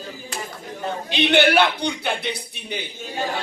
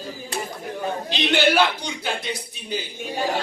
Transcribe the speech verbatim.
Il est là pour ta destinée.